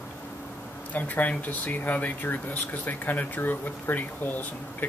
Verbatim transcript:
I'm trying to see how they drew this, because they kind of drew it with pretty holes and pictures.